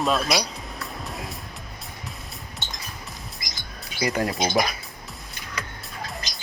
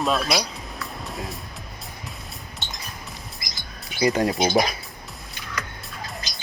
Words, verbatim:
About, man? Kita niyo po ba?